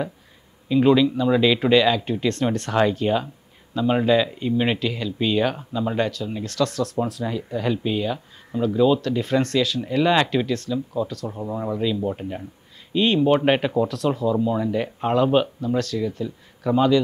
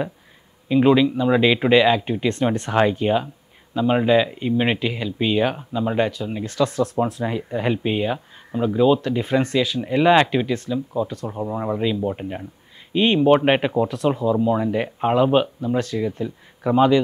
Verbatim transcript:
Including നമ്മുടെ day to day ആക്ടിവിറ്റീസിന് വേണ്ടി സഹായിക്കുക, നമ്മളുടെ ഇമ്മ്യൂണിറ്റി ഹെൽപ്പ് ചെയ്യുക, നമ്മളുടെ ചിലർക്ക് സ്ട്രെസ് റെസ്പോൺസിനെ ഹെൽപ്പ് ചെയ്യുക, നമ്മുടെ ഗ്രോത്ത്, ഡിഫറൻസിയേഷൻ എല്ലാ ആക്ടിവിറ്റീസിലും കോർട്ടിസോൾ ഹോർമോൺ വളരെ ഇമ്പോർട്ടൻ്റ് ആണ്. ഈ ഇമ്പോർട്ടൻ്റ് ആയിട്ട് കോർട്ടിസോൾ ഹോർമോണിൻ്റെ അളവ് നമ്മുടെ ശരീരത്തിൽ ക്രമാതീത